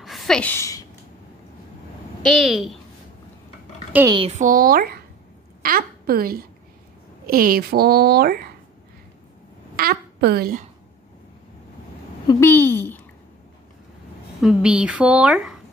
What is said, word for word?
fish. A. A for apple. A for apple. B. B for